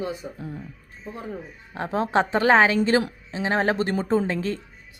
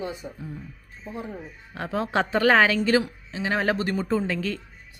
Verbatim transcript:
അപ്പോൾ ഖത്തറിൽ ആരെങ്കിലും ഇങ്ങനെ വല്ല ബുദ്ധിമുട്ടുണ്ടെങ്കിൽ